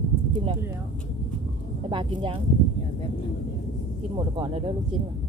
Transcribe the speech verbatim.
กินแล้วไอ้บากินยังกินหมดก่อนเลยแล้วลูกชิ้น